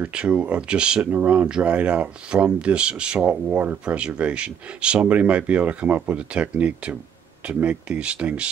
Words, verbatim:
or two of just sitting around dried out from this salt water preservation. Somebody might be able to come up with a technique to to make these things